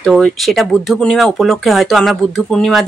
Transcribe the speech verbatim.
তো সেটা বুদ্ধ পূর্ণিমা উপলক্ষে হয়তো আমরা বুদ্ধ পূর্ণিমা